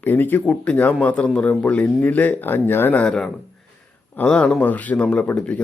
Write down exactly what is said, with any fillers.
എനിക്ക് കൂട്ട് ഞാൻ മാത്രം എന്ന് പറയുമ്പോൾ എന്നിലെ ആ ഞാൻ ആരാണ്, അതാണ് മഹർഷി നമ്മളെ പഠിപ്പിക്കുന്നത്.